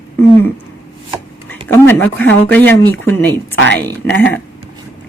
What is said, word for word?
อืมก็เหมือนว่าเขาก็ยังมีคุณในใจนะฮะ